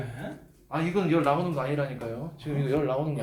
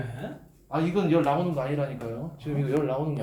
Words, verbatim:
아 이건 열 나오는 거 아니라니까요. 지금 이거 열 나오는 거